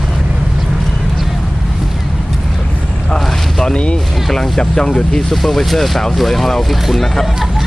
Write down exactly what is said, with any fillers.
ตอนนี้กำลังจับจ้องอยู่ที่ซูเปอร์ไวเซอร์สาวสวยของเราพี่คุณนะครับ